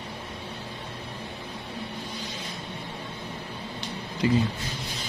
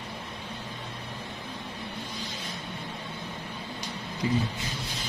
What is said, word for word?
Sige.